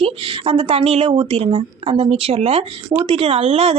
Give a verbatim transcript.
அந்த தண்ணியில் ஊற்றிடுங்க. அந்த மிக்சரில் ஊற்றிட்டு நல்லா அதை